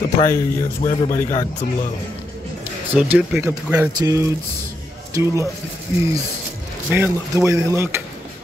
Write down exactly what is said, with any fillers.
the prior years where everybody got some love. So did pick up the Gratitudes. Do love these, man, the way they look.